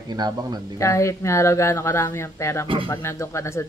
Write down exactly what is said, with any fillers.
kinabang nun, di ba? Kahit nga raw gaano karami ang pera mo, pag nandun ka na sa